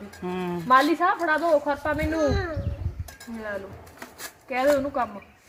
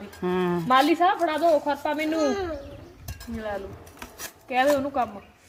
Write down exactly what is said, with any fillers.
ਹੂੰ ਮਾਲੀ ਸਾਹਿਬ ਫੜਾ ਦੋ ਖਰਪਾ ਮੈਨੂੰ ਲੈ ਲਓ ਕਹਿ ਦੇ ਉਹਨੂੰ ਕੰਮ